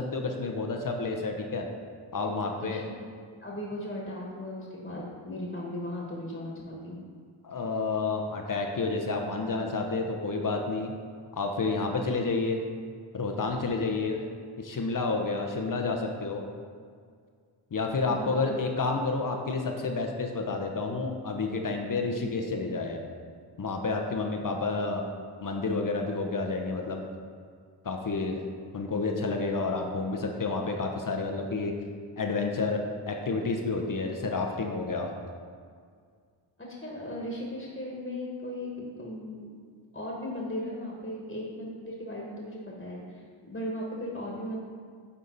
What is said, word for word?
सकते हो कश्मीर बहुत अच्छा प्लेस है, ठीक है, आप वहाँ पे अभी वो जो अटैक हुआ उसके बाद मेरी फैमिली वहाँ तो नहीं जाना चाहती। अटैक की वजह से आप वहाँ जाना चाहते हैं तो कोई बात नहीं, आप फिर यहाँ पे चले जाइए, रोहतांग चले जाइए, शिमला हो गया, शिमला जा सकते हो। या फिर आपको अगर एक काम करो, आपके लिए सबसे बेस्ट प्लेस बता देता हूँ अभी के टाइम पे, ऋषिकेश चले जाए, वहाँ पे आपके मम्मी पापा मंदिर वगैरह भी होके आ जाएंगे, मतलब काफ़ी उनको भी अच्छा लगेगा और आप घूम भी सकते हो वहाँ पे। काफ़ी सारी मतलब कि एडवेंचर एक्टिविटीज़ भी होती है, जैसे राफ्टिंग हो गया। अच्छा ऋषिकेश के में कोई अम, और भी मंदिर है वहाँ पे? एक मंदिर के बारे में तो मुझे पता है, पर वहाँ पे कोई और भी